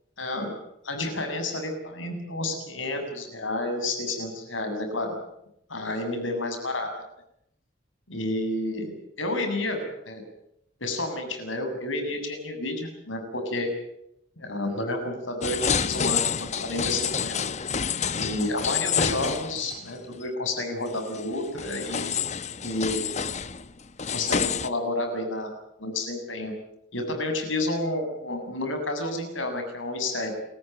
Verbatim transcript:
a diferença ali está entre uns quinhentos reais, seiscentos reais, é claro. A A M D é mais barata. Né? E eu iria, é, pessoalmente, né, eu, eu iria de NVIDIA, né, porque uh, no meu computador eu utilizo uma quarenta cinquenta. E a maioria dos jogos, né, tudo ele consegue rodar no Ultra e, e consegue colaborar bem na, no desempenho. E eu também utilizo, um, um, no meu caso, eu uso Intel, né, que é um i sete.